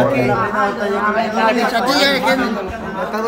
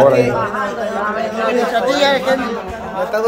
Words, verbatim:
Jadi ya kan